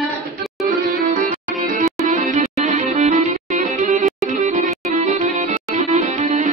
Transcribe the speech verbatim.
(no speech)